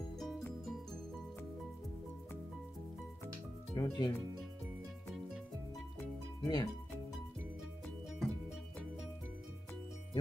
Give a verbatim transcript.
牛筋面